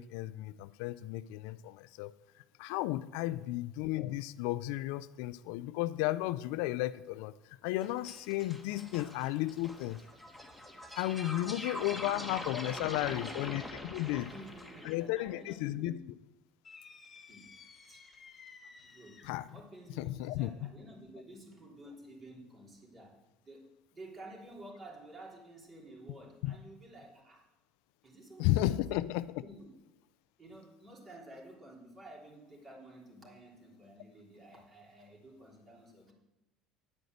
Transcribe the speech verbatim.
ends meet. I'm trying to make a name for myself. How would I be doing these luxurious things for you? Because they are luxury, whether you like it or not. And you're not saying these things are little things. I will be removing over half of my salary on a single day. And you're telling me this is little. Ha! What pains me is that at the end of the day, these people don't even consider. They, they can even work out without even saying a word. And you'll be like, ah, is this something that hmm. You know, most times I do con before I even take out money to buy anything for any lady, I, I, I do consider most of